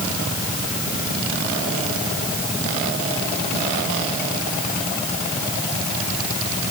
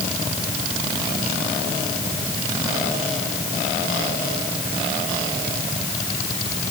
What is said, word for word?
(no speech)